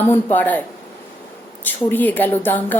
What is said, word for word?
এমন পাড়ায় ছড়িয়ে গেল দাঙ্গা।